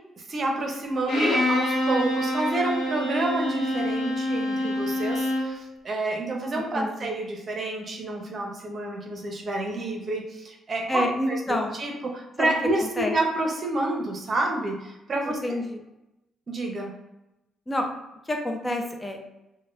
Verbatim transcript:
se aproximando aos poucos, fazer um programa diferente entre vocês, eh, então fazer um Uhum. passeio diferente num final de semana que vocês estiverem livre, eh, É, qualquer coisa do então, tipo, sabe o pra que ir se acontece? aproximando, sabe, pra você Entendi. diga. Não, o que acontece é